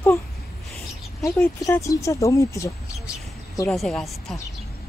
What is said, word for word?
아이고 이쁘다. 진짜 너무 이쁘죠? 보라색 아스타.